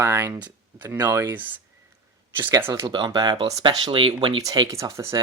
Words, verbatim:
find the noise just gets a little bit unbearable, especially when you take it off the surface.